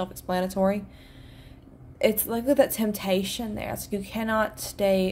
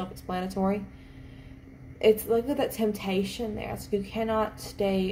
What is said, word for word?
self-explanatory. It's like that temptation there. It's like you cannot stay